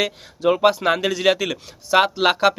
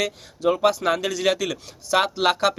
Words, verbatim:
जवळपास नांदेड जिल्ह्यातील सात लाखा